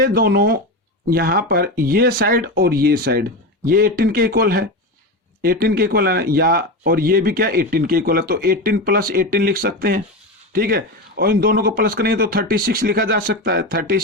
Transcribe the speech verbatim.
ये दोनों यहाँ पर ये साइड और ये साइड ये अठारह के इक्वल है, अठारह के इक्वल है या और ये भी क्या अठारह के इक्वल है, तो अठारह प्लस अठारह लिख सकते हैं, ठीक है। और इन दोनों को प्लस करेंगे तो छत्तीस लिखा जा सकता है, थर्टी